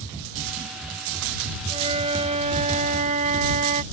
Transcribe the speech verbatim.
(no speech)